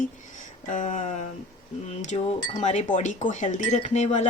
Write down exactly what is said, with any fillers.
जो हमारे बॉडी को हेल्दी रखने वाला